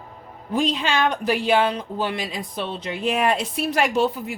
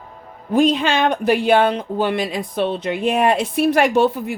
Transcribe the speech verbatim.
we have the young woman and soldier. Yeah, it seems like both of you